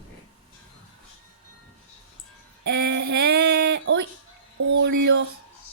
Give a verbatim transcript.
Ehe, oj, Olio.